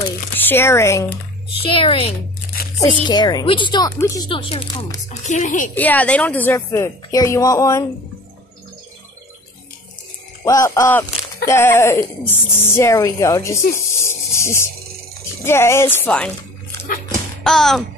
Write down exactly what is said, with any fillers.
Sharing. Sharing. It's See, caring. We just don't. We just don't share with homeless. I'm kidding. Yeah, they don't deserve food. Here, you want one? Well, uh, uh there we go. Just, just, yeah, it's fine. Um.